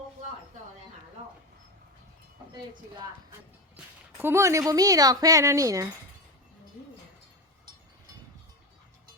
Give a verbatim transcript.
คู่มือนี่บ่มีดอกแพร่นั่นนี่นะ